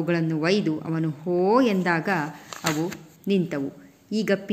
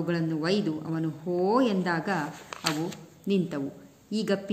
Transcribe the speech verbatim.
ಅವುಗಳನ್ನು ಒಯ್ದು ಅವನು ಹೋ ಎಂದಾಗ ಅವು ನಿಂತವು. ಈಗ